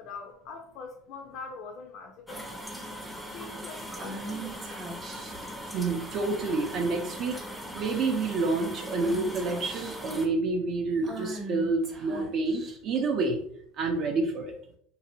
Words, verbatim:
Wow, our first month that wasn't magical. It feels like untouched. Mhm, totally. And next week, maybe we launch a new collection or maybe we'll just spill more paint. Untouched. Either way, I'm ready for it.